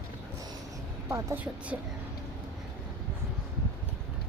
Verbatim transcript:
বাতাস হচ্ছে।